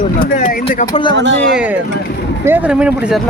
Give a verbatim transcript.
இந்த இந்த கப்பல்ல வந்து பேதர் மீன் பிடிச்சார்ல